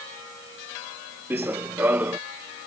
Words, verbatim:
Listo, grabando.